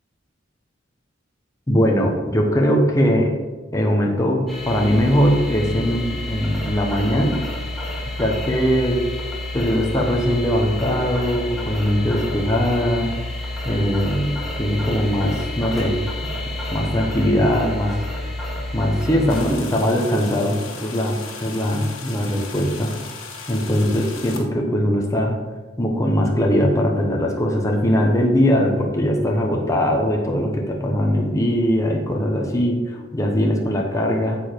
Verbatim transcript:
Bueno, yo creo que el momento para mí mejor es en, en- en la mañana, ya que pues uno está recién levantado, con la mente despejada, eh, tiene como más, no sé, más tranquilidad, más, más, sí, está más, está más descansado, es la, es la, la respuesta. Entonces siento que pues uno está como con más claridad para aprender las cosas al final del día, de porque ya estás agotado de todo lo que te ha pasado en el día y cosas así, ya vienes con la carga.